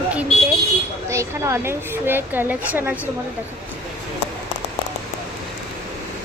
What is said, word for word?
কিনতে। তো এখানে অনেক শুয়ে কালেকশন আছে, তোমাদের দেখাচ্ছি।